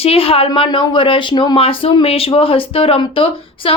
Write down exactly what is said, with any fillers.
છે. હાલમાં નવ વર્ષનો માસૂમ મેષવો હસતો રમતો